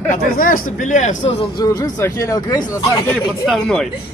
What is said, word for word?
А ты знаешь, что Беляев создал джиу-джитсу, а Хелио Грейси на самом деле подставной?